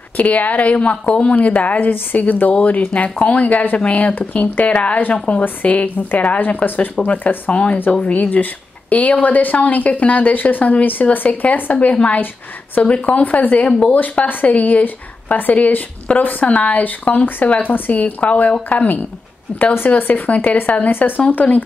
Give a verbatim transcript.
criar aí uma comunidade de seguidores, né, com engajamento, que interajam com você, que interajam com as suas publicações ou vídeos. E eu vou deixar um link aqui na descrição do vídeo se você quer saber mais sobre como fazer boas parcerias, parcerias profissionais, como que você vai conseguir, qual é o caminho. Então, se você ficou interessado nesse assunto, o link